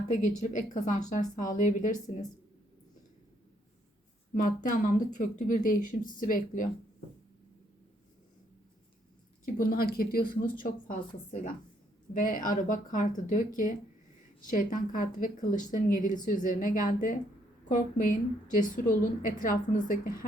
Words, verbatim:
geçirip ek kazançlar sağlayabilirsiniz. Maddi anlamda köklü bir değişim sizi bekliyor. Ki bunu hak ediyorsunuz çok fazlasıyla. Ve araba kartı diyor ki şeytan kartı ve kılıçların yedilisi üzerine geldi. Korkmayın, cesur olun, etrafınızdaki